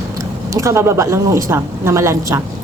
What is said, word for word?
Ang kabababa lang nung isa na malansya.